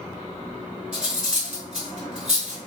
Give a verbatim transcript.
(no speech)